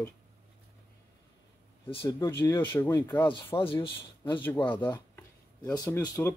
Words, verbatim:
Recebeu dinheiro, chegou em casa, faz isso antes de guardar. Essa mistura